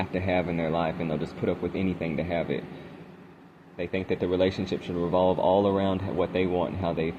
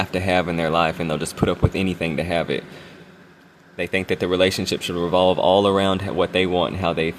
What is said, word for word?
have to have in their life, and they'll just put up with anything to have it. They think that the relationship should revolve all around what they want and how they